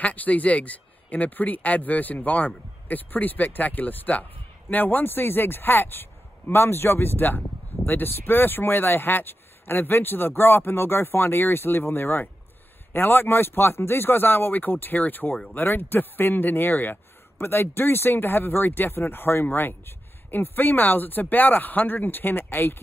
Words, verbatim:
hatch these eggs in a pretty adverse environment. It's pretty spectacular stuff. Now, once these eggs hatch, mum's job is done. They disperse from where they hatch, and eventually they'll grow up and they'll go find areas to live on their own. Now, like most pythons, these guys aren't what we call territorial. They don't defend an area, but they do seem to have a very definite home range. In females, it's about one hundred ten acres.